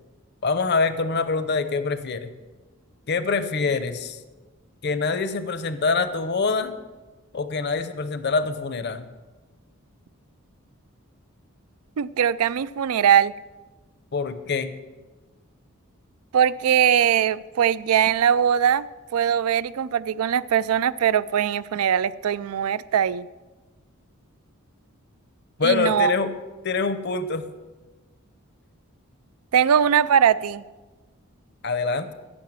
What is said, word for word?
Vamos a ver con una pregunta de qué prefieres. ¿Qué prefieres? ¿Que nadie se presentara a tu boda o que nadie se presentara a tu funeral? Creo que a mi funeral, ¿Por qué? porque pues ya en la boda puedo ver y compartir con las personas, pero pues en el funeral estoy muerta y, y Bueno, tienes, no. un- tienes un punto. Tengo una para ti. Adelante.